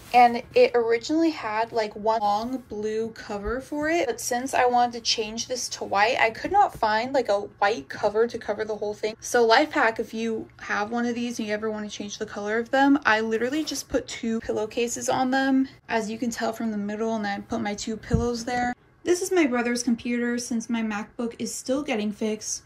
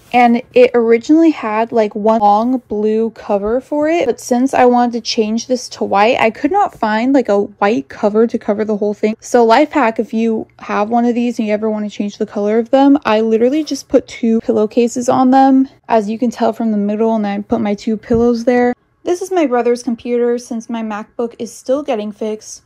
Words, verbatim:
And it originally had like one long blue cover for it, but since I wanted to change this to white, I could not find like a white cover to cover the whole thing. So life hack, if you have one of these and you ever want to change the color of them, I literally just put two pillowcases on them, as you can tell from the middle, and then I put my two pillows there. This is my brother's computer since my MacBook is still getting fixed.